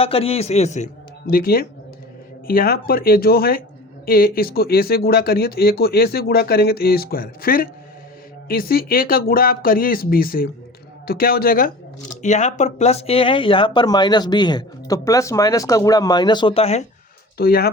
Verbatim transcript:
करिए इस ए से, देखिए यहाँ पर ए जो है ए, इसको ए से गुणा करिए तो ए को ए से गुणा करेंगे तो ए स्क्वायर, फिर इसी ए का गुणा आप करिए इस बी से तो क्या हो जाएगा, यहाँ पर प्लस ए है यहाँ पर माइनस बी है तो प्लस माइनस का गुणा माइनस होता है, तो यहाँ